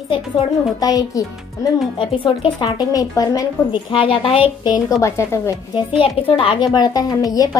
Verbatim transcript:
इस एपिसोड में होता है कि हमें एपिसोड के स्टार्टिंग में हिपरमैन को दिखाया जाता है एक प्लेन को बचाते हुए। जैसे ही एपिसोड आगे बढ़ता है हमें ये